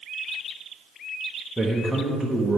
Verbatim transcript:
They had come into the world